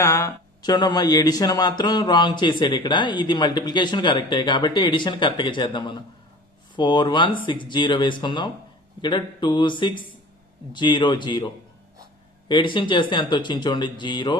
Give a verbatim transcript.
చూడమ్మా ఎడిషన్ మాత్రం రాంగ్ చేసాడు ఇక్కడ. ఇది మల్టిప్లికేషన్ కరెక్టే కాబట్టి ఎడిషన్ కరెక్ట్ గా చేద్దాం. మనం ఫోర్ వన్ సిక్స్ జీరో వేసుకుందాం. ఇక్కడ two six zero zero edition చేస్తే ఎంత వచ్చింది చూడండి, జీరో